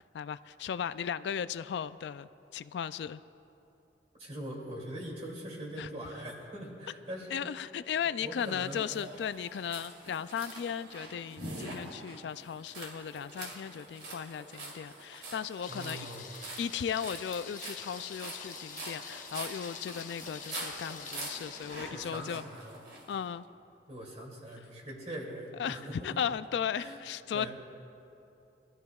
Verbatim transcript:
来吧，说吧，你两个月之后的情况是？其实我我觉得一周确实有点短，但是因为因为你可能就是对你可能两三天决定今天去一下超市，或者两三天决定逛一下景点，但是我可能一天我就又去超市又去景点，然后又这个那个就是干很多事，所以我一周就嗯。我想起来，你是个贱人。嗯，对，怎么？